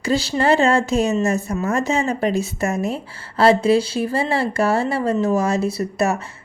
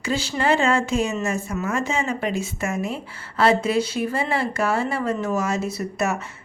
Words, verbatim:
ಕೃಷ್ಣ ರಾಧೆಯನ್ನು ಸಮಾಧಾನಪಡಿಸ್ತಾನೆ. ಆದರೆ ಶಿವನ ಗಾನವನ್ನು ಆಲಿಸುತ್ತಾ